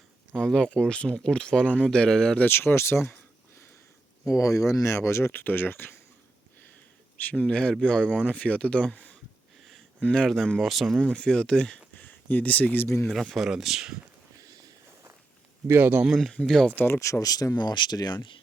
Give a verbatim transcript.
Allah korusun kurt falan o derelerde çıkarsa o hayvan ne yapacak? Tutacak. Şimdi her bir hayvanın fiyatı da nereden baksan onun fiyatı yedi sekiz bin lira paradır. Bir adamın bir haftalık çalıştığı maaştır yani.